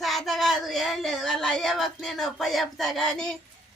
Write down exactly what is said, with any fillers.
తాత కాదు ఏం లేదు వాళ్ళ అయ్య వరకు నేను ఒప్ప చెప్తా కానీ